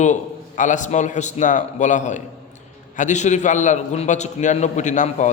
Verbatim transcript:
আল আসমাউল হুসনা বলা হয়। হাদিস শরীফে আল্লাহর গুণবাচক নিরানব্বইটি নাম পাওয়া